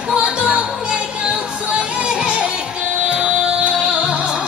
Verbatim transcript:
我都爱到最高。